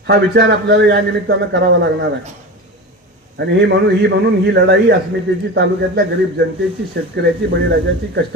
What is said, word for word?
हा विचार आपल्याला या निमित्तानं करावा लागणार आहे। आणि ही म्हणून ही म्हणून ही लढाई अस्मितेची, तालुक्यातल्या गरीब जनतेची, शेतकऱ्याची, बळीराजाची, कष्ट